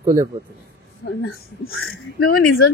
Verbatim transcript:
ఒప్పుకోలేకపోతుంది. నువ్వు నిజం